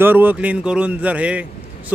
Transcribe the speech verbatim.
सर्व क्लीन करून जर हे